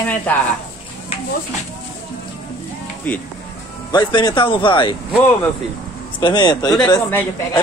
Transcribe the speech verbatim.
Experimentar. Filho, vai experimentar ou não vai? Vou, meu filho. Experimenta. Tudo é comédia, pega.